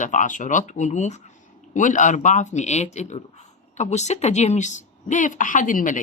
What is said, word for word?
في عشرات ألوف، والأربعة في مئات الألوف. طب والستة دي يا ميس؟ دي في أحد الملايين.